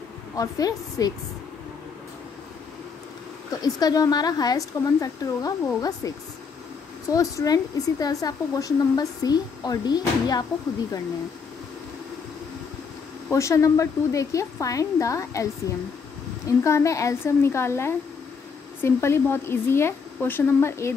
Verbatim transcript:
और फिर सिक्स। तो इसका जो हमारा हाईएस्ट कॉमन फैक्टर होगा वो होगा सिक्स। सो स्टूडेंट, इसी तरह से आपको क्वेश्चन नंबर सी और डी ये आपको खुद ही करने हैं। क्वेश्चन नंबर टू देखिए, फाइंड द एलसीएम। इनका हमें एलसीएम निकालना है। सिंपली बहुत इजी है। Question number A